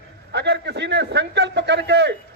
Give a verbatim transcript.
अगर किसी ने संकल्प करके